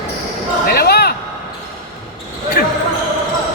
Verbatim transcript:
Dalawa!